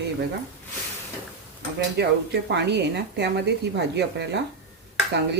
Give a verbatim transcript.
हे बघा, आपण जे अळूचे पाणी आहे ना त्यामध्ये ही भाजी आपल्याला चांगली